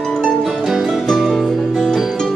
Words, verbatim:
(no speech)